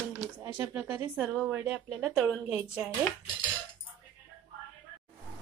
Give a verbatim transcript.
परतून घ्यायचं. अशा प्रकारे सर्व वडे आपल्याला तळून घ्यायचे आहेत.